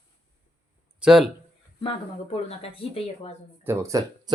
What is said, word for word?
चल माग माग पळू नका, ही तर एक वाजून. चल